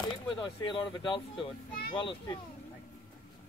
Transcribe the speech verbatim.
even with I see a lot of adults do it, as well as kids.